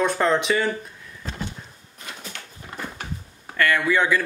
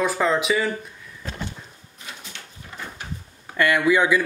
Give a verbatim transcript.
horsepower tune. And we are going to